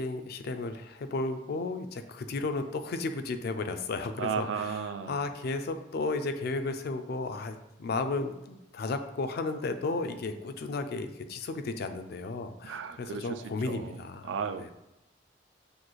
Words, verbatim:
이 실행을 해 보고 이제 그 뒤로는 또 흐지부지 돼 버렸어요. 그래서 아하. 아 계속 또 이제 계획을 세우고 아 마음을 다잡고 하는데도 이게 꾸준하게 이게 지속이 되지 않는데요. 아 그래서 그러실 좀 수 있죠. 고민입니다. 아유. 네.